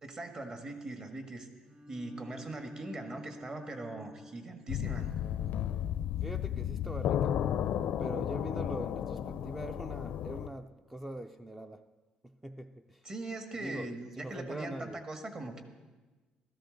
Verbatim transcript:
Exacto, las Vikis, las Vikis. Y comerse una vikinga, ¿no? Que estaba pero gigantísima. Fíjate que sí estaba rica, pero ya viéndolo en retrospectiva era una, era una cosa degenerada. Sí, es Digo, que sin ya que le ofender a ponían tanta nadie. cosa como que